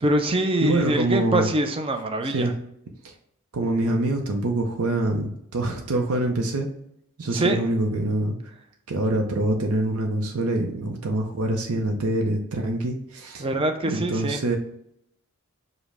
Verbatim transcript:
Pero Y sí, bueno, el Game Pass sí como, es una maravilla. sí, como mis amigos tampoco juegan, todos, todos juegan en P C, yo soy el Sí, único que no, que ahora probó tener una consola y me gusta más jugar así en la tele, tranqui. ¿verdad que sí? Sí. Entonces,